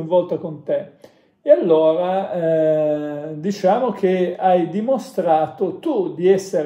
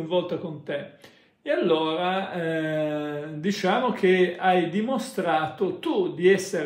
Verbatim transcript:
coinvolta con te. E allora eh, diciamo che hai dimostrato tu di essere